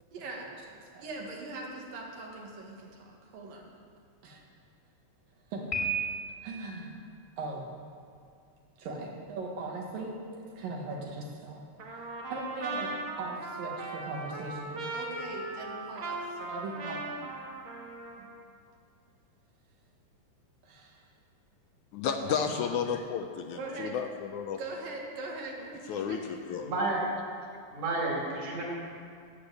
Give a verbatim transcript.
Yeah, yeah, but you have to stop talking so he can talk. Hold on. I'll try. Though honestly, it's kind of hard to just stop. I don't really have an off switch for conversation. Okay, then pause. So I'll be quiet. That, that's another point again. So that's another. Go ahead, go ahead. So Richard, go. Maya, Maya, did you hear me?